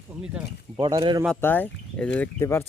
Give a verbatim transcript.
বর্ডারের মাথায় এই যে দেখতে পাচ্ছেন